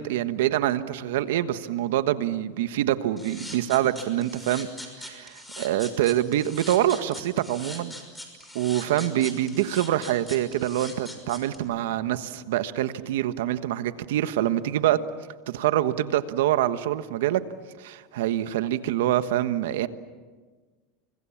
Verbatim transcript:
يعني بعيدا عن انت شغال ايه، بس الموضوع ده بي بيفيدك وبيساعدك في ان انت فاهم بيطور لك شخصيتك عموما، وفاهم بيديك خبرة حياتية كده، اللي هو انت اتعاملت مع ناس بأشكال كتير واتعاملت مع حاجات كتير، فلما تيجي بقى تتخرج وتبدأ تدور على شغل في مجالك هيخليك اللي هو فاهم